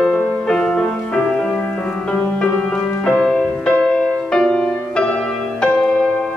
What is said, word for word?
(no speech)